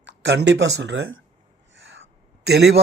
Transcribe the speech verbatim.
கண்டிப்பாக சொல்கிறேன். தெளிவாக